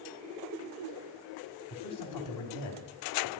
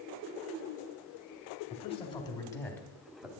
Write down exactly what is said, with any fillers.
At first I thought they were dead.